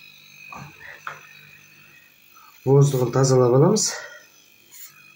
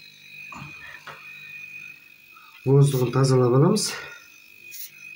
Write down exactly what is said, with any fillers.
Боздығын тазалап аламыз.